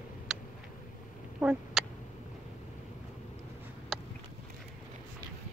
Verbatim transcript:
Come on.